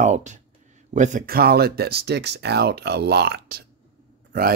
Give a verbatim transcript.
out with a collet that sticks out a lot, right?